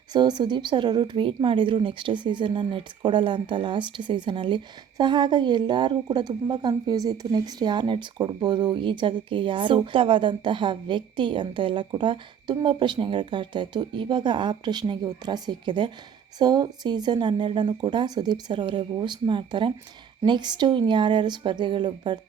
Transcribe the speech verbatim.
So Sudeep sir ಅವರು tweet ಮಾಡಿದರು next ಸೀಸನ್ನ ನೆಟ್ಸ್ಕೊಡಲ್ಲ ಅಂತ ಲಾಸ್ಟ್ ಸೀಸನಲ್ಲಿ. ಸೊ ಹಾಗಾಗಿ ಎಲ್ಲರಿಗೂ ಕೂಡ ತುಂಬ ಕನ್ಫ್ಯೂಸ್ ಇತ್ತು, ನೆಕ್ಸ್ಟ್ ಯಾರು ನೆಟ್ಸ್ಕೊಡ್ಬೋದು, ಈ ಜಾಗಕ್ಕೆ ಯಾರು ಸೂಕ್ತವಾದಂತಹ ವ್ಯಕ್ತಿ ಅಂತ ಎಲ್ಲ ಕೂಡ ತುಂಬ ಪ್ರಶ್ನೆಗಳು ಕಾಡ್ತಾ ಇತ್ತು. ಇವಾಗ ಆ ಪ್ರಶ್ನೆಗೆ ಉತ್ತರ ಸಿಕ್ಕಿದೆ. ಸೊ ಸೀಸನ್ ಹನ್ನೆರಡನ್ನು ಕೂಡ ಸುದೀಪ್ ಸರ್ ಅವರೇ ಹೋಸ್ಟ್ ಮಾಡ್ತಾರೆ. ನೆಕ್ಸ್ಟು ಇನ್ಯಾರ್ಯಾರು ಸ್ಪರ್ಧೆಗಳು ಬರ್